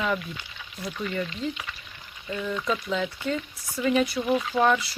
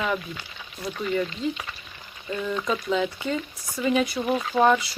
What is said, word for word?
На обід. Готую обід, котлетки з свинячого фаршу.